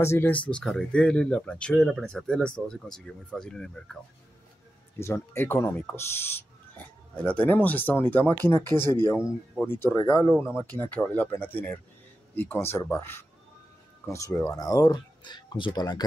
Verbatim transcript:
fáciles, los carreteles, la planchuela, prensatelas, todo se consigue muy fácil en el mercado. Y son económicos. Ahí la tenemos, esta bonita máquina que sería un bonito regalo, una máquina que vale la pena tener y conservar. Con su devanador, con su palanca